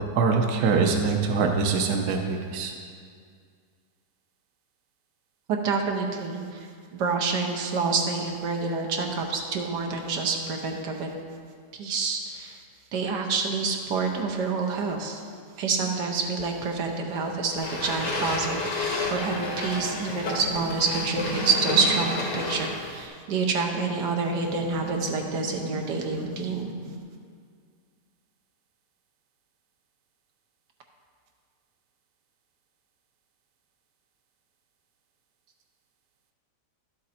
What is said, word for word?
Oral care is linked to heart disease and diabetes. But definitely, brushing, flossing, and regular checkups do more than just prevent cavities. They actually support overall health. I sometimes feel like preventive health is like a giant puzzle where every piece, even the smallest, contributes to a stronger picture. Do you track any other hidden habits like this in your daily routine?